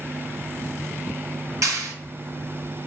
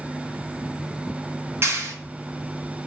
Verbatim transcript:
(no speech)